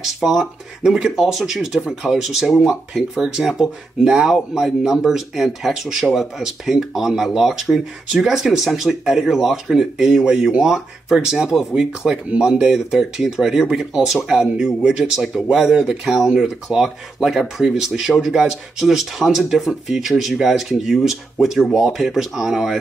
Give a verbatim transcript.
text font. And then we can also choose different colors. So say we want pink, for example. Now my numbers and text will show up as pink on my lock screen. So you guys can essentially edit your lock screen in any way you want. For example, if we click Monday the thirteenth right here, we can also add new widgets like the weather, the calendar, the clock, like I previously showed you guys. So there's tons of different features you guys can use with your wallpapers on iOS